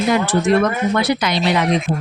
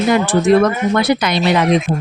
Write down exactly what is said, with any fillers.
আর যদিও বা ঘুম আসে টাইমের আগে ঘুম